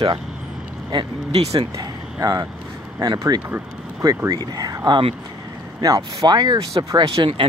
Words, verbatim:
uh, decent uh, and a pretty quick read. Um, now, fire suppression and